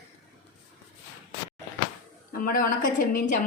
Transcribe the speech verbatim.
നമ്മുടെ ഉണക്ക ചെമ്മീൻ ചമ്മ